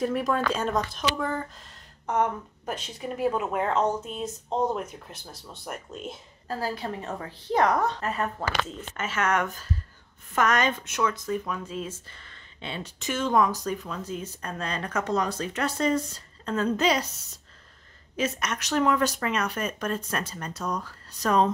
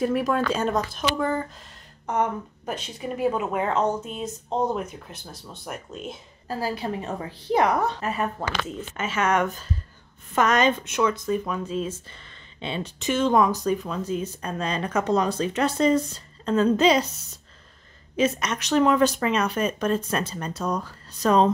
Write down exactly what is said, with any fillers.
going to be born at the end of October, um, but she's going to be able to wear all of these all the way through Christmas, most likely. And then coming over here, I have onesies. I have five short sleeve onesies and two long sleeve onesies, and then a couple long sleeve dresses. And then this is actually more of a spring outfit, but it's sentimental. So